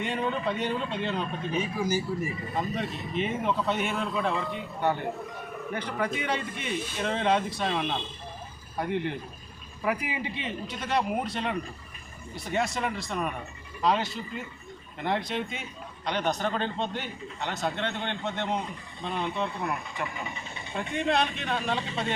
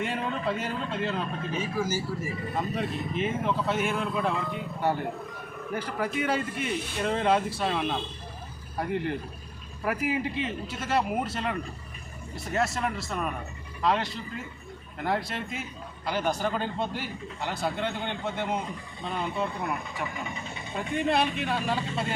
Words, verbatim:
పదిహేను వేలు పదిహేను వేలు పదిహేను ప్రతి నీకు నీకు నీకు అందరికీ ఏది ఒక పదిహేను వేలు కూడా ఎవరికి రాలేదు. నెక్స్ట్ ప్రతి రైతుకి ఇరవై వేలు ఆర్థిక సాయం అన్నారు, అది లేదు. ప్రతి ఇంటికి ఉచితంగా మూడు సిలిండర్లు ఇస్తా గ్యాస్ సిలిండర్ ఇస్తున్నారు. ఆగస్ట్ ఫిఫ్టీన్త్ వినాయక చవితి అలాగే దసరా కూడా వెళ్ళిపోద్ది, అలాగే సంక్రాంతి కూడా వెళ్ళిపోద్దేమో మనం అంతవరకు మనం చెప్తాం. ప్రతి నెలకి నెలకి పదిహేను